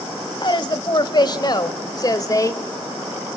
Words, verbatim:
How does the poor fish know, says they.